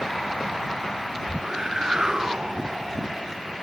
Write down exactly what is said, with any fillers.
(no speech)